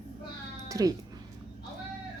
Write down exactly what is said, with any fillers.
three